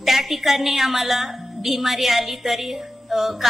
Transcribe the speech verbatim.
त्या ठिकाणी आम्हाला बिमारी आली तरी